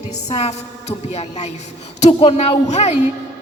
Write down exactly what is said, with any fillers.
deserve to be alive. Tuko na uhai